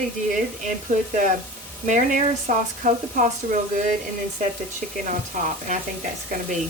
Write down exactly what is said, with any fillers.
I did and put the marinara sauce, coat the pasta real good, and then set the chicken on top. And I think that's going to be